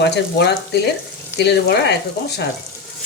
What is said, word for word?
মাছের বড়ার তেলের তেলের বড়ার এক রকম স্বাদ।